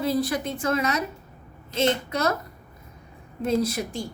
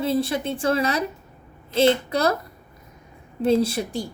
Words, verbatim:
विंशतीचं होणार एक विंशती.